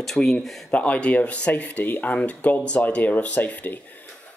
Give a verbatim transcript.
between that idea of safety and God's idea of safety.